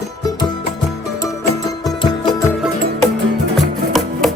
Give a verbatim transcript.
(no speech)